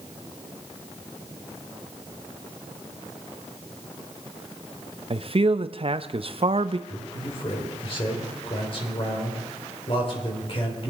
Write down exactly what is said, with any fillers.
I feel the task is far be- afraid. You say, glancing around, lots of them you can't do